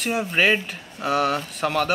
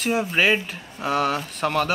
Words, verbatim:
You have read uh, some other